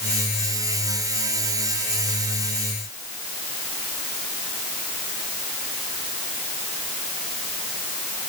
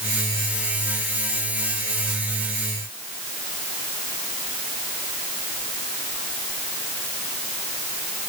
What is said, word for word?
(no speech)